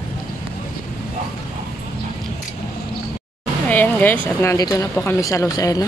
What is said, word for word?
Ayan guys, at nandito na po kami sa Lucena.